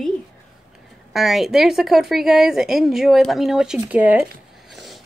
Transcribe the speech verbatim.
Alright, there's the code for you guys. Enjoy. Let me know what you get.